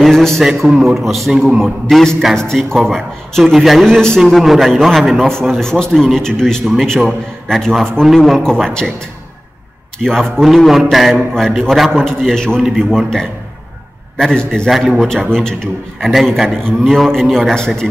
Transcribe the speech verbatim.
using circle mode or single mode, this can still cover. So if you are using single mode and you don't have enough funds, the first thing you need to do is to make sure that you have only one cover checked. You have only one time, or the other quantity here should only be one time. That is exactly what you are going to do, and then you can ignore any other setting